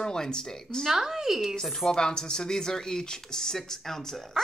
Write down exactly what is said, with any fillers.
sirloin steaks. Nice. So twelve ounces. So these are each six ounces.